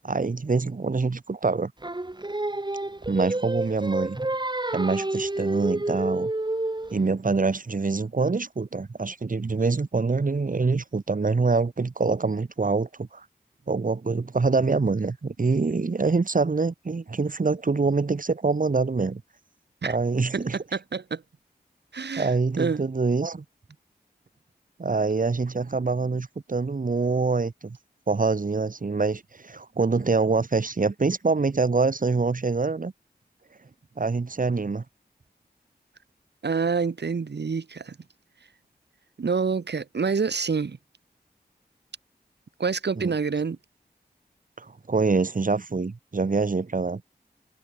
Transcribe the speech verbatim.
Aí de vez em quando a gente escutava. Mas como minha mãe é mais cristã e tal, e meu padrasto de vez em quando escuta. Acho que de, de vez em quando ele, ele escuta, mas não é algo que ele coloca muito alto, ou alguma coisa por causa da minha mãe, né? E a gente sabe, né, que, que no final de tudo o homem tem que ser pau mandado mesmo. Aí, aí tem tudo isso. Aí a gente acabava não escutando muito forrozinho assim, mas quando tem alguma festinha, principalmente agora, São João chegando, né? A gente se anima. Ah, entendi, cara. Não, cara. Mas assim, conhece Hum, Campina Grande? Conheço, já fui, já viajei pra lá.